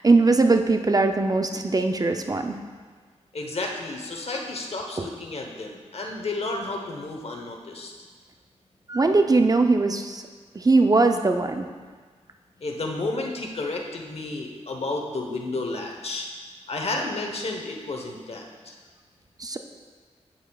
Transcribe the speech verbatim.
Invisible people are the most dangerous one. Exactly, society stops looking at them and they learn how to move unnoticed. When did you know he was he was the one? Eh, the moment he corrected me about the window latch, I had mentioned it was intact. So,